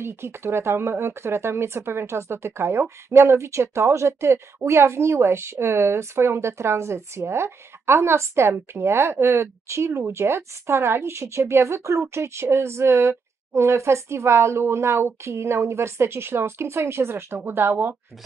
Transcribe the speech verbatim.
pliki, które tam, które tam mnie co pewien czas dotykają, mianowicie to, że ty ujawniłeś swoją detranzycję, a następnie ci ludzie starali się ciebie wykluczyć z Festiwalu Nauki na Uniwersytecie Śląskim, co im się zresztą udało.